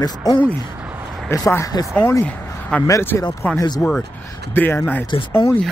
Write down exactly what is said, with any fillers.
If only, if I, if only I meditate upon his word day and night, if only